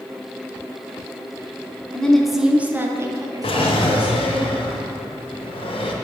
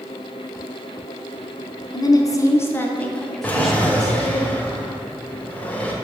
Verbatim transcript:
And then it seems that they cut your fish